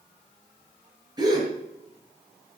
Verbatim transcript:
(no speech)